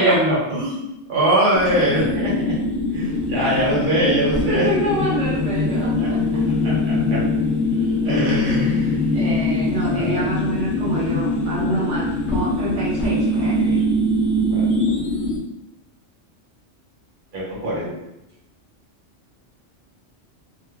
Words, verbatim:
Oh, ya, ya lo sé, ya lo sé. No más respeto. eh, no, diría más o menos como yo, alguno más, como treinta y seis, ¿eh? Tengo cuarenta.